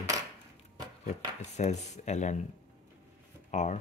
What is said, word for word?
it, it says L N R.